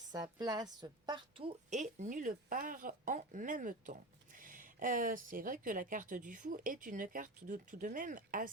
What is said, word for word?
sa place partout et nulle part en même temps. Euh, c'est vrai que la carte du fou est une carte de, tout de même assez